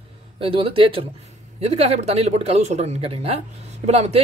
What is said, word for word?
இது வந்து தேய்ச்சிடணும். எதுக்காக இப்படி தண்ணியில் போட்டு கழுவு சொல்கிறேன்னு கேட்டிங்கன்னா, இப்போ நம்ம தே